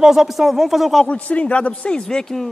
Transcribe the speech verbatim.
As opções, vamos fazer o cálculo de cilindrada para vocês verem que